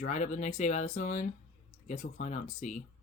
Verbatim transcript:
Dried up the next day by the sun? Guess we'll find out and see.